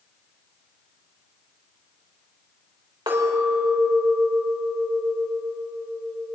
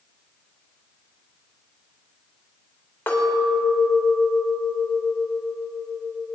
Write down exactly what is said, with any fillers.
(no speech)